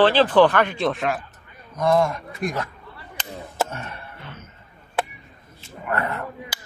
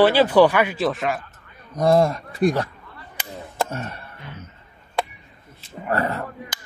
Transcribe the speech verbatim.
你跑还是叫山？哦，这个，哎，哎呀。